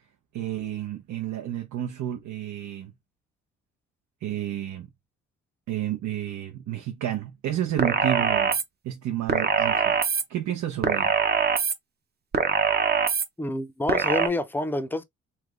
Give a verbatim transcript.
en, en, la- en el cónsul eh, eh, eh, eh, mexicano. Ese es el motivo, estimado Ángel. ¿Qué piensas sobre ello? Mm, No lo sabía muy a fondo, entonces